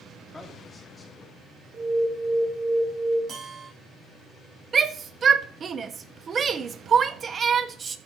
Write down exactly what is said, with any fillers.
Mister Penis, please point and